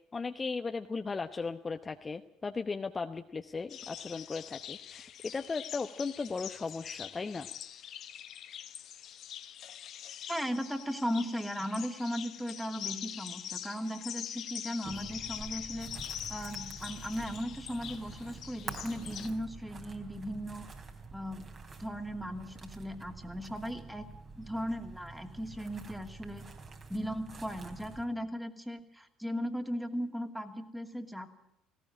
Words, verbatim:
অনেকেই এবারে ভুলভাল আচরণ করে থাকে বা বিভিন্ন পাবলিক প্লেসে আচরণ করে থাকে। এটা তো একটা অত্যন্ত বড় সমস্যা, তাই না? হ্যাঁ, এটা তো একটা সমস্যাই। আর আমাদের সমাজে তো এটা আরো বেশি সমস্যা, কারণ দেখা যাচ্ছে কি জানো, আমাদের সমাজে আসলে আহ, আম- আমরা এমন একটা সমাজে বসবাস করি যেখানে বিভিন্ন শ্রেণীর বিভিন্ন আহ, ধরনের মানুষ আসলে আছে, মানে সবাই এক ধরনের না, একই শ্রেণীতে আসলে বিলং করে না, যার কারণে দেখা যাচ্ছে যে মনে করো তুমি যখন কোনো পাবলিক প্লেসে